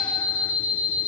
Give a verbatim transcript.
(no speech)